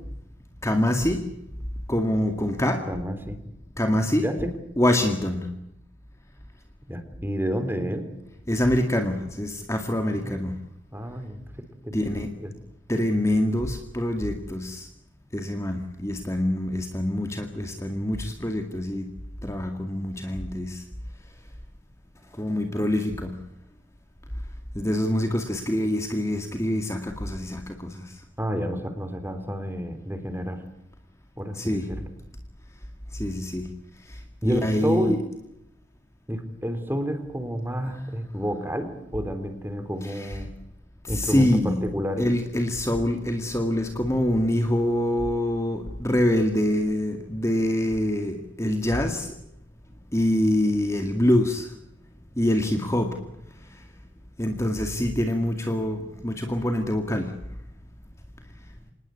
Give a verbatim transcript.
Kamasi, como con K. Kamasi. Kamasi, Washington. Ya. ¿Y de dónde es él? Es americano, es afroamericano. Ah, tiene tremendos proyectos ese man y está en, está en, mucha, está en muchos proyectos y trabaja con mucha gente, es como muy prolífico. Es de esos músicos que escribe y escribe y escribe y saca cosas y saca cosas. Ah, ya no se, no se cansa de, de generar, por así sí. decirlo. Sí, sí, sí. ¿Y, y el ahí... soul? ¿El soul es como más es vocal o también tiene como instrumentos sí, particulares? El, el, soul, el soul es como un hijo rebelde de el jazz y el blues y el hip hop. Entonces sí tiene mucho, mucho componente vocal.